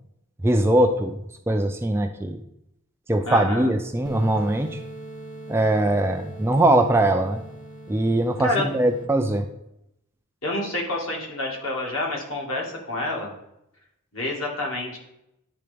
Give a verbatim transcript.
risoto, as coisas assim, né, que, que eu faria, assim, normalmente, é, não rola pra ela, né? E eu não faço Cara, ideia de fazer. Eu não sei qual a sua intimidade com ela já, mas conversa com ela, vê exatamente